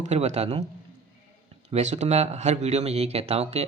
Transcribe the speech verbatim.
फिर बता दूं, वैसे तो मैं हर वीडियो में यही कहता हूं कि